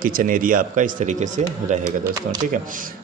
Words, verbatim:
Kitchen area आपका इस तरीके से रहेगा दोस्तों, ठीक है।